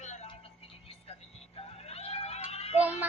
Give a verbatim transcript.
Con